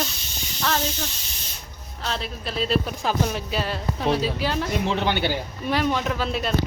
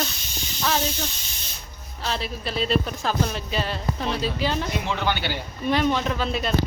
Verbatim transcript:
ਆ ਦੇਖੋ ਆ ਦੇਖੋ ਗਲੇ ਦੇ ਉੱਪਰ ਸਾਬਣ ਲੱਗਾ ਤੁਹਾਨੂੰ ਦਿਖ ਗਿਆ ਨਾ। ਇਹ ਮੋਟਰ ਬੰਦ ਕਰਿਆ ਮੈਂ ਮੋਟਰ ਬੰਦ ਕਰਕੇ